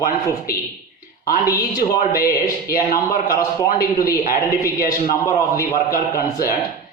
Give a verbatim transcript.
one hundred fifty. And each hole bears a number corresponding to the identification number of the worker concerned.